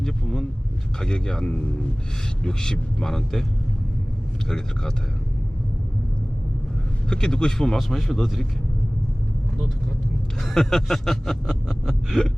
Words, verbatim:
제품은 가격이 한 육십만 원대 그렇게 될 것 같아요. 흑기 넣고 싶으면 말씀하시면 넣어드릴게요. 넣어도 될 것 같은데.